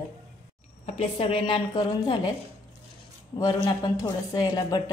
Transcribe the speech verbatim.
आपले सगळे नान करून झालेत. वरून आपण थोडंसं याला बटर